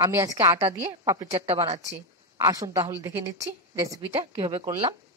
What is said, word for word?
আমি আজকে আটা দিয়ে পাপড়ি চাটটা বানাচ্ছি। আসুন তাহলে দেখে নিচ্ছি রেসিপিটা কিভাবে করলাম।